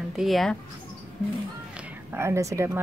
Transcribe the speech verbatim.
nanti ya. hmm. Anda sudah